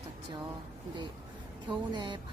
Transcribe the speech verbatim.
같죠. 근데 겨우내